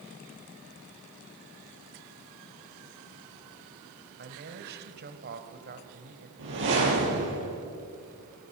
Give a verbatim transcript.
I managed to jump off without any